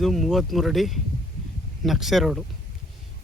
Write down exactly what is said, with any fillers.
ಇದು ಮೂವತ್ತ್ಮೂರು ಅಡಿ ನಕ್ಷೆ ರೋಡು.